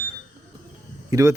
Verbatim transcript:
ഇരുപത്തി